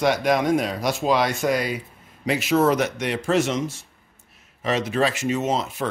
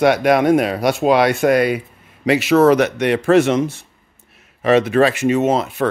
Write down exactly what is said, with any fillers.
that down in there. That's why I say make sure that the prisms are the direction you want first.